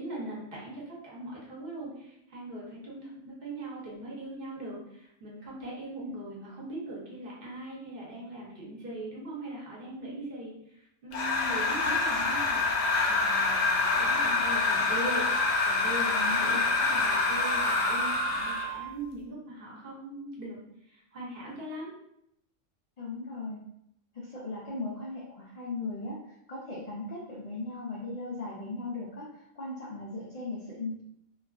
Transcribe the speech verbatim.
là nền tảng cho tất cả mọi thứ luôn. Hai người phải trung thực với với nhau thì mới yêu nhau được. Mình không thể yêu một người mà không biết người kia là ai, hay là đang làm chuyện gì, đúng hông? Hay là họ đang nghĩ gì. Ừm, người biết nói rằng á là, ờ, đúng là đây là tình yêu, tình yêu là những lúc mà yêu và yêu, ngay cả những lúc mà họ không được hoàn hảo cho lắm. Đúng rồi. Thực sự là cái mối quan hệ của hai người á, có thể gắn kết được với nhau và đi lâu dài với nhau được á, quan trọng là dựa trên cái sự